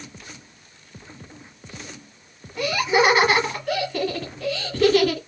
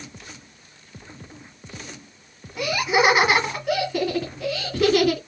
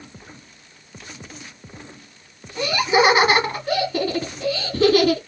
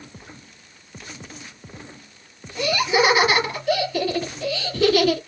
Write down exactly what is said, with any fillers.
Hehehe